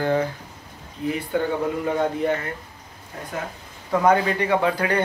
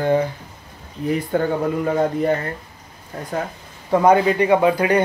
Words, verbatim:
ये इस तरह का बलून लगा दिया है ऐसा। तो हमारे बेटे का बर्थडे